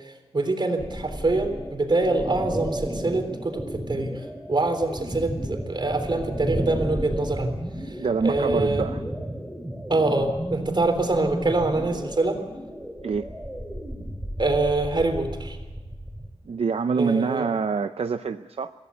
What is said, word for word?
ودي كانت حرفيا بداية لأعظم سلسلة كتب في التاريخ وأعظم سلسلة أفلام في التاريخ، ده من وجهة نظري أنا. ده لما كبرت آه بقى. آه آه، أنت تعرف أصلا أنا بتكلم عن أنهي سلسلة؟ ايه آه هاري بوتر. دي عملوا آه منها كذا فيلم صح؟